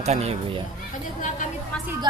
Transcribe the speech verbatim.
Kan ya Ibu ya. Masih